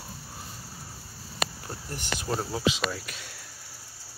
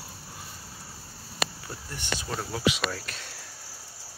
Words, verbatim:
But this is what it looks like.